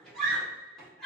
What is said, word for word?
(no speech)